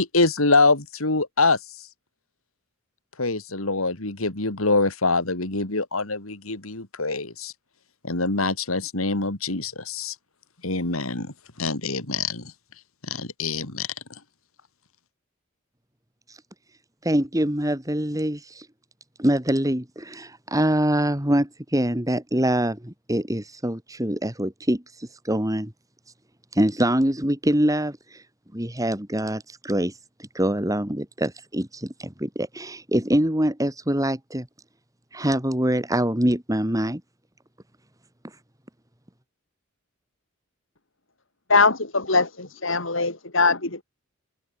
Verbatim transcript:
is loved through us. Praise the Lord. We give you glory, Father. We give you honor. We give you praise. In the matchless name of Jesus. Amen and amen and amen. Thank you, Mother Leach. Mother Leach. Uh, once again, that love, it is so true. That's what keeps us going. And as long as we can love, we have God's grace to go along with us each and every day. If anyone else would like to have a word, I will mute my mic. Bountiful blessings, family. To God be the